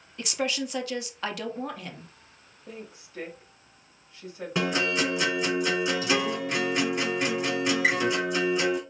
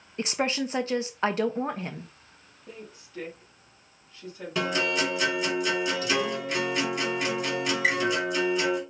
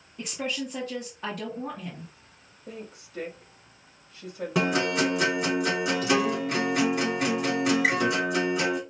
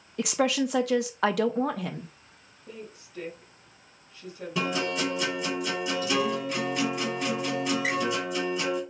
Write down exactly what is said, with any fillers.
Expressions such as, I don't want him. Thanks, Dick. She said.